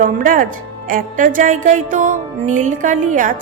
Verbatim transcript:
যমরাজ, একটা জায়গায় তো নীল কালি আছে।